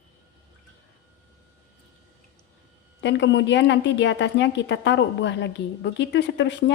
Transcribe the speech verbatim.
Dan kemudian nanti di atasnya kita taruh buah lagi. Begitu seterusnya.